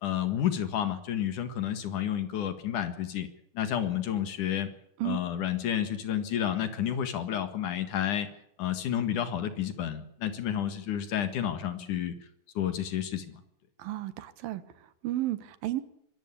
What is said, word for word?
呃无纸化嘛，就女生可能喜欢用一个平板去记。那像我们这种学嗯。呃软件、学计算机的，那肯定会少不了会买一台呃性能比较好的笔记本。那基本上是就是在电脑上去做这些事情了。对。哦，打字儿。嗯，哎，